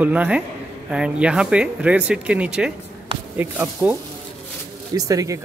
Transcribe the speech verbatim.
खोलना है। एंड यहाँ पे रेयर सीट के नीचे एक आपको इस तरीके का